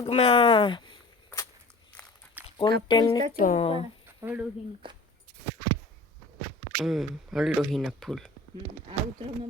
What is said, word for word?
માં કોન્ટેન્ટ હળદોહીના હમ હળદોહીના ફૂલ આવું તો